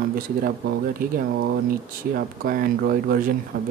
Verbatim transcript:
यहाँ पे इसी तरह आपका हो गया, ठीक है। और नीचे आपका एंड्रॉयड वर्जन